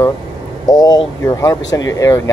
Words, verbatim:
all your one hundred percent of your air